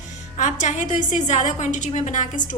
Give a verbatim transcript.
आप चाहे तो इससे ज़्यादा क्वांटिटी में बना के स्टोर